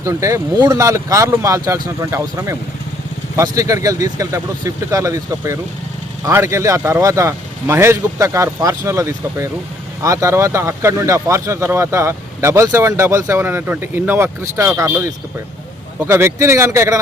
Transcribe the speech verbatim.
ఉంటే మూడు నాలుగు కార్లు మార్చాల్సినటువంటి అవసరమే ఉంది. ఫస్ట్ ఇక్కడికి వెళ్ళి తీసుకెళ్ళేటప్పుడు స్విఫ్ట్ కార్లో తీసుకుపోయారు, ఆడికెళ్ళి ఆ తర్వాత మహేష్ గుప్తా కార్ ఫార్చునర్లో తీసుకుపోయారు, ఆ తర్వాత అక్కడ నుండి ఆ ఫార్చునర్ తర్వాత డబల్ సెవెన్ డబల్ సెవెన్ అనేటువంటి ఇన్నోవా క్రిస్టా కార్లో తీసుకుపోయారు. ఒక వ్యక్తిని కనుక ఎక్కడ